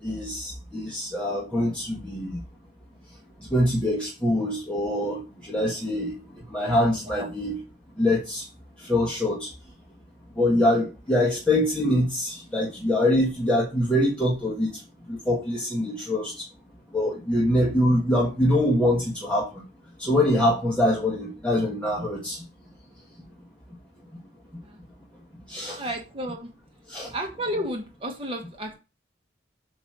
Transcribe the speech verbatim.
is is uh, going to be is going to be exposed, or should I say my hands might be let fell short. But you are you are expecting it, like you are already you are, you've already thought of it before placing the trust, but you ne- you you, are, you don't want it to happen. So when it happens, that's when it, that's when it now hurts. All right, so I actually would also love to ask